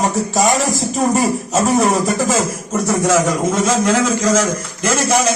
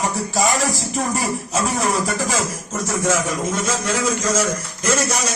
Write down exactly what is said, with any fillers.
நமக்கு காலை சிற்றுண்டி அப்படிங்கிற ஒரு திட்டத்தை கொடுத்திருக்கிறார்கள். உங்களுக்கு நினைவிருக்கிறதா? டெய்லி காலை